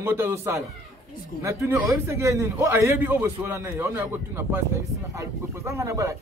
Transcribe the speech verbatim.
moto sala na tuni o ebise geni o ayebi o bosola na yo na ko tuna pastor isina alikukozanga na bala